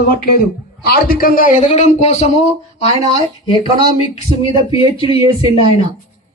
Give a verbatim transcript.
అవ్వట్లేదు. ఆర్థికంగా ఎదగడం కోసము ఆయన ఎకనామిక్స్ మీద పిహెచ్డి చేసిండు. ఆయన